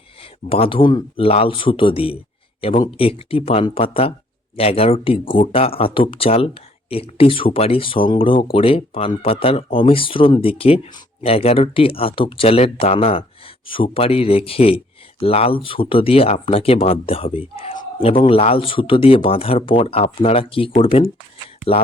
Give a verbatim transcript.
বাঁধুন লাল সুতো দিয়ে এবং একটি পান পাতা, এগারোটি গোটা আতপ চাল, একটি সুপারি সংগ্রহ করে পান পাতার অমিশ্রণ দিকে এগারোটি আতপ চালের দানা সুপারি রেখে লাল সুতো দিয়ে আপনাকে বাঁধতে হবে। এবং লাল সুতো দিয়ে বাঁধার পর আপনারা কি করবেন, লাল